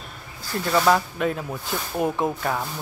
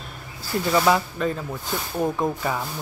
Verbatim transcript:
Xin chào các bác, đây là một chiếc ô câu cám